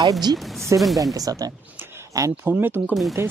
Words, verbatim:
Five G seven band के साथ है। एंड फ़ोन में तुमको मिलते हैं